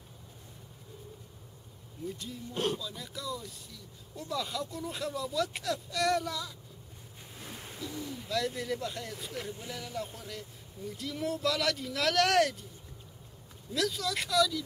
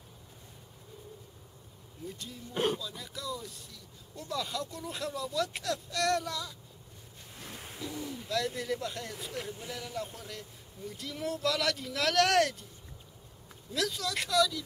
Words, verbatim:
Modimo bona ka osi o ba gakologelwa botlhe fela Baebele ba gaetsho re bolelela gore Modimo o bala dinaledi mme tsotlhe